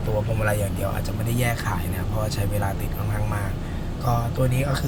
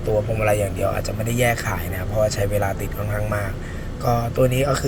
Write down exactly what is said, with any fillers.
ตัวพวงมาลัยอย่างเดียวอาจจะไม่ได้แยกขายนะเพราะว่าใช้เวลาติดค่อนข้างมากก็ตัวนี้ก็คือ